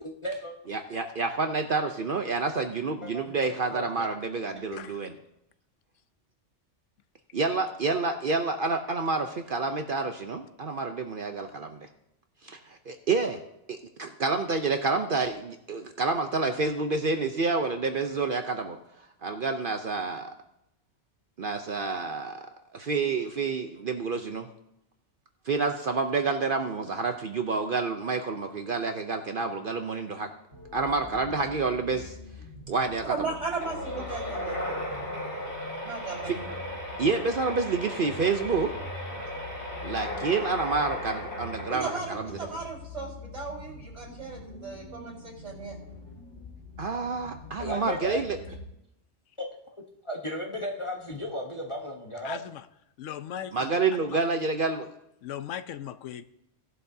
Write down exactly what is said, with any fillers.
ya ya ya fan nay taro sino ya nasa junub junub day khadara maro debe ga dero duwen yalla yalla yalla ana ana maro fi kalame taro sino ana maro de mun yagal kalam de eh kalam ta jere kalam ta kalam al tala Facebook de sene sia wala de bezol ya katabo algal nasa nasa fi fi de bulo sino fi nas sabab de gal deram mo sahara fi juba gal michael makwi gal ya gal ke dabul gal monin do hak ana mar kala de hagi wala bes wade ya katabo ye besar bes ligit fi Facebook lakin ana mar kan on the ground kalam de you can share it in the comment section here ah ana mar gele asma lo Michael magari lo gala jere gal lo Michael makwe